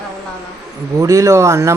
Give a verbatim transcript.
గుడిలో అన్నం